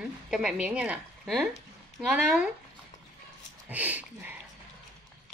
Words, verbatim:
Cho mẹ miếng nghe nè. Hả? Ngon không?